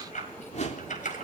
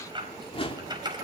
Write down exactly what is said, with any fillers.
(no speech)